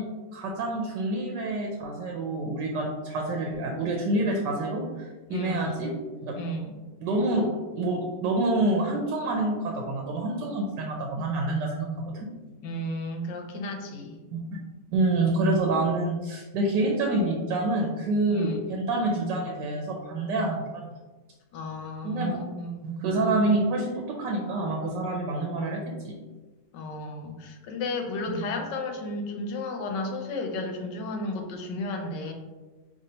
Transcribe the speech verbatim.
가장 중립의 자세로 우리가 자세를 아 우리가 중립의 자세로 음. 임해야지 그러니까 음. 너무 뭐 너무 한쪽만 행복하다거나 너무 한쪽만 불행하다거나 하면 안 된다 생각하거든. 음 그렇긴 하지. 음 그래서 나는 내 개인적인 입장은 그 음. 벤담의 주장에 대해서 반대하는 편이야. 근데 뭐 아. 그 사람이 훨씬 똑똑하니까 아마 그 사람이 맞는 말을 했겠지. 어 근데 물론 다양성을 존 존중하거나 소수의 의견을 존중하는 것도 중요한데